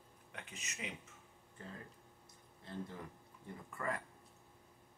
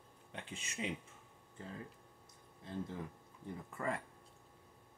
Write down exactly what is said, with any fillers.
like a shrimp, okay, and uh, you know, crab.